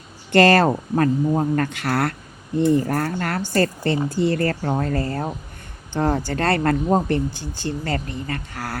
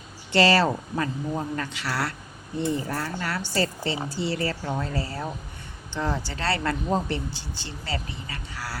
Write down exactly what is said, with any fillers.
แก้วมันม่วงนะคะนี่ล้างน้ำเสร็จเป็นที่เรียบร้อยแล้วก็จะได้มันม่วงเป็นชิ้นๆแบบนี้นะคะ